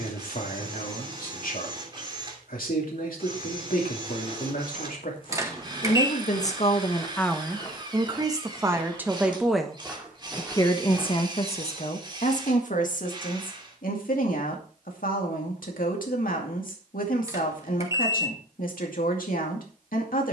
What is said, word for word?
And a fire now nice and sharp. I saved a nice little bit of bacon for you for Master's breakfast. When they had been scalding an hour, increased the fire till they boiled. Appeared in San Francisco, asking for assistance in fitting out a following to go to the mountains with himself and McCutcheon, Mister George Yount, and others.